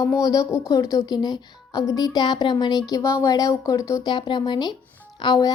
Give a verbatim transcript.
मोदक उकडतो की नाही अगदी त्याप्रमाणे किंवा वड्या उकडतो त्याप्रमाणे आवळा